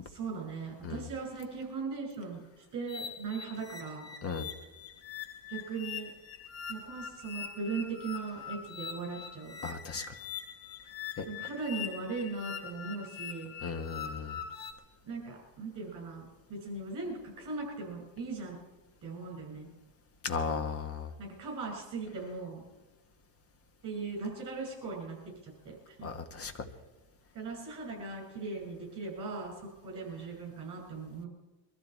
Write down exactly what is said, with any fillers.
そうだね、うん、私は最近ファンデーションしてない派だから、うん、逆にもうその部分的なやつで終わらせちゃう。あ、確かに。肌にも悪いなと思うし、うん、なんかなんていうかな、別に全部隠さなくてもいいじゃんって思うんだよね。ああ。なんかカバーしすぎてもっていうナチュラル思考になってきちゃって。ああ、確かに。だから素肌が綺麗にできればそこでも十分かなって思う。